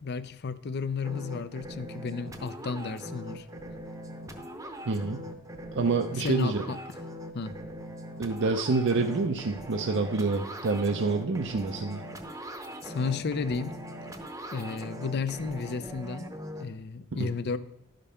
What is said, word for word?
Belki farklı durumlarımız vardır çünkü benim alttan dersim var. Hı hı. Ama bir şey Senin diyeceğim. alttan... Ha. E, Dersini verebiliyor musun? Mesela bu dönemden mezun olabiliyor musun mesela? Sana şöyle diyeyim. Ee, bu dersin vizesinden e, Hı hı. yirmi dört